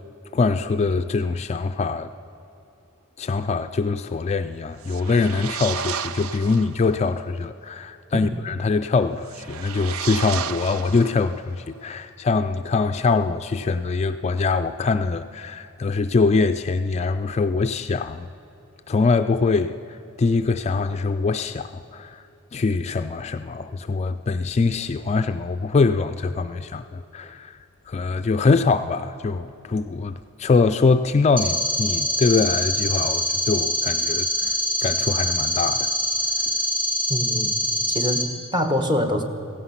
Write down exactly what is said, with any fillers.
灌输的这种想法，想法就跟锁链一样，有的人能跳出去，就比如你就跳出去了，但有的人他就跳不出去，那就就像我，我就跳不出去。像你看，像我去选择一个国家，我看的都是就业前景，而不是我想，从来不会第一个想法就是我想去什么什么，或者我本心喜欢什么，我不会往这方面想的。呃，就很少吧。就如果说说听到你你对未来的计划，我就感觉感触还是蛮大的。嗯，其实大多数人都是